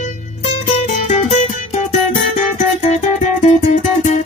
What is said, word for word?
(no speech)